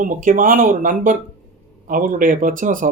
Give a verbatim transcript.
முக்கியமான ஒரு நண்பர் அவர்களுடைய பிரச்சனை சால்வ்